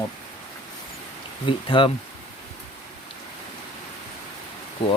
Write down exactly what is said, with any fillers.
Vị thơm của